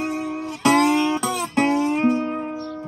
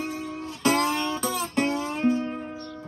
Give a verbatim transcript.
(no speech)